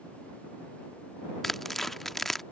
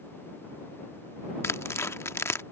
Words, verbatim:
(no speech)